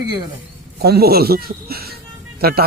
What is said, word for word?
কম্বল